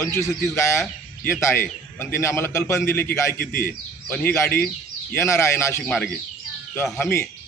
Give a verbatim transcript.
पंचवीस ते तीस गाया येत आहे, पण तिने आम्हाला कल्पना दिली की गाय किती आहे, पण ही गाडी येणार आहे नाशिक मार्गे. तर आम्ही